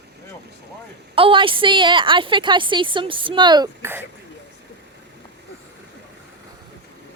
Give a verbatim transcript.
Oh, I see it. I think I see some smoke.